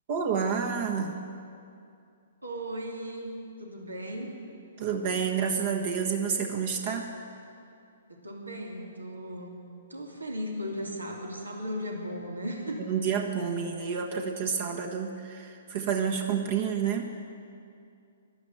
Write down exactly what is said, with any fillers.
Olá, Oi, tudo bem? tudo bem? Graças a Deus. E você, como está? Eu tô bem, tô, tô feliz que hoje é sábado. Sábado é um dia bom, né? É um dia bom, menina. Eu aproveitei o sábado, fui fazer umas comprinhas, né?